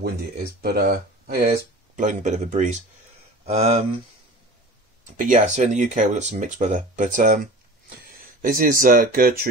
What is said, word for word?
windy it is, but uh, oh yeah, it's blowing a bit of a breeze. Um, but yeah, so in the U K we've got some mixed weather. But um, this is uh, Gertrude.